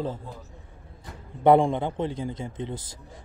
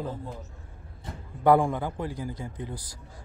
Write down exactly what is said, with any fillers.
Ballonlar ham qo'yilgan ekan, plus